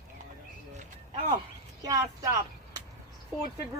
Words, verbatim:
Oh, can't stop. Food to